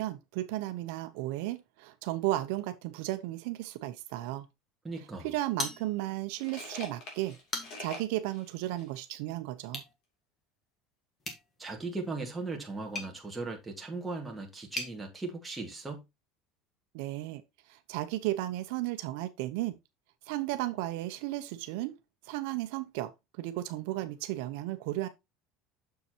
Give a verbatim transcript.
불편함이나 오해, 정보 악용 같은 부작용이 생길 수가 있어요. 그니까. 필요한 만큼만 신뢰 수준에 맞게 자기 개방을 조절하는 것이 중요한 거죠. 자기 계방의 선을 정하거나 조절할 때 참고할 만한 기준이나 팁 혹시 있어? 네. 자기 개방의 선을 정할 때는 상대방과의 신뢰 수준, 상황의 성격, 그리고 정보가 미칠 영향을 고려하는